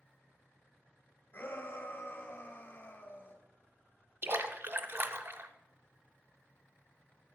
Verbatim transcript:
(no speech)